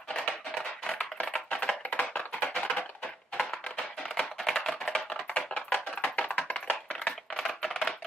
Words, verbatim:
(no speech)